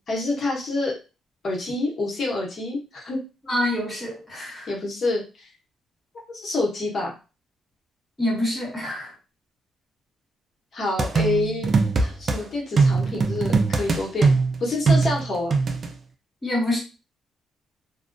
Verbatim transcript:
还是它是耳机，无线耳机？啊，也不是，也不是，那不是手机吧？也不是，好，诶，什么电子产品就是可以多变？不是摄像头啊？也不是，